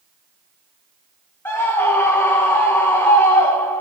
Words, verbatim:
(no speech)